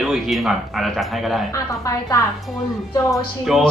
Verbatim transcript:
รู้อีกทีนึงก่อนอาจจะจัดให้ก็ได้อ่ะต่อไปจากคุณโจชิน